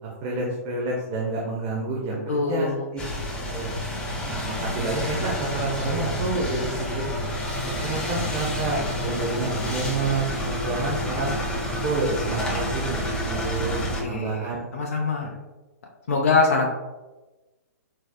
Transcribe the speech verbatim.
Eee, freelance-freelance dan nggak mengganggu jam kerja Betul. seperti itu Kak, nah tapi lagi nih Kak saran saya aku jadi sedikit kecemasan sekarang Kak, mulai dari manajemen, keuangan sekarang full eksplorasi harus Oke, tambahan sama-sama. Semoga saran